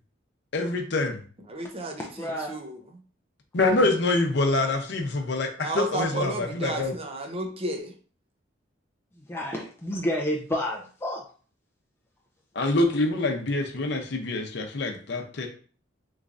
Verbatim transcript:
Every time. Every time I do it too. Man, I know it's not you, but like, I've seen it before, but like, I just always laugh. Like, that, nah, I don't care. Guy, this guy hit bad. Fuck. And look, even like B S P, when I see B S P, I feel like that tech